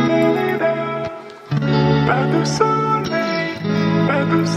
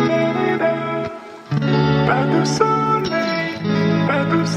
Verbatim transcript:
Pas de soleil, pas de